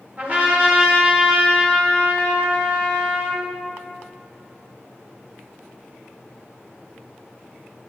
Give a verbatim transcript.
(no speech)